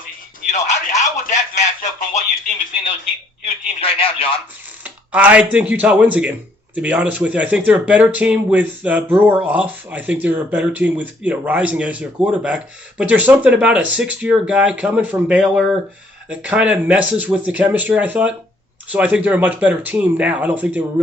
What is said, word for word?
you know, how do, how would that match up from what you've seen between those two teams right now, John? I think Utah wins again, to be honest with you. I think they're a better team with uh, Brewer off. I think they're a better team with, you know, Rising as their quarterback. But there's something about a sixth-year guy coming from Baylor that kind of messes with the chemistry, I thought. So I think they're a much better team now. I don't think they were really